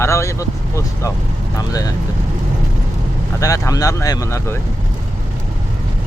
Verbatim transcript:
बारा वाजेपर्यंत पोचतो थांबलं नाही तर आता काय थांबणार नाही म्हणालो आहे.